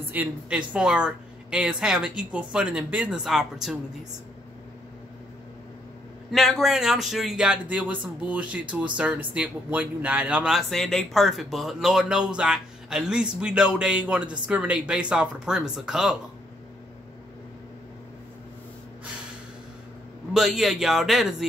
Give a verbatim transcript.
in as far as having equal funding and business opportunities. Now, granted, I'm sure you got to deal with some bullshit to a certain extent with One United. I'm not saying they perfect, but Lord knows, I at least we know they ain't going to discriminate based off of the premise of color. But yeah, y'all, that is it.